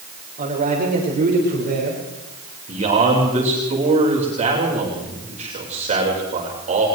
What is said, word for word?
On arriving at the Rue de Prouvaire, beyond this door is that alone which shall satisfy all